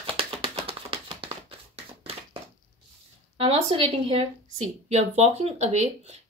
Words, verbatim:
I'm also getting here, see, you are walking away